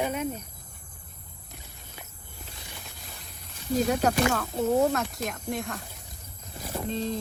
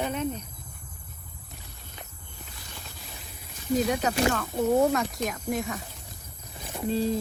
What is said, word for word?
ไปแล้วเนี่ยนี่แล้วจับพี่น้องโอ้มาเขียบนี่ค่ะนี่